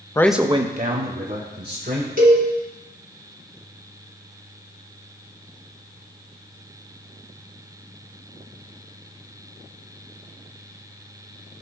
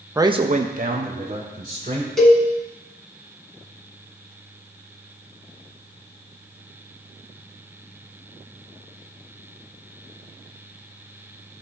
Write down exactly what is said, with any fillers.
Fraser went down the river in strength.